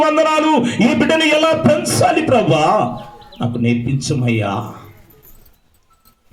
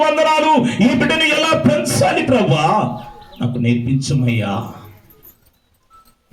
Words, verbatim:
వందనాలు, ఈ బిడ్డని ఎలా పెంచాలి ప్రభువా నాకు నేర్పించమయ్యా.